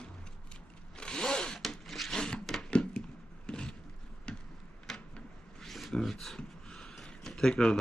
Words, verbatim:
Evet. Tekrardan